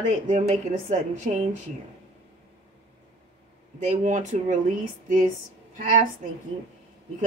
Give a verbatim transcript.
They, they're making a sudden change here. They want to release this past thinking